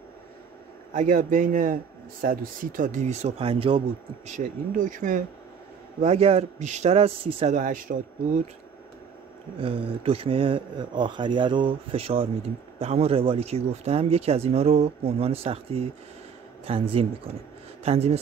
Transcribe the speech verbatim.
اگر بین صد و سی تا دویست و پنجاه بود میشه این دکمه و اگر بیشتر از سیصد و هشتاد بود دکمه آخریه رو فشار میدیم. به همون روالی که گفتم یکی از اینا رو به عنوان سختی تنظیم میکنیم. تنظیم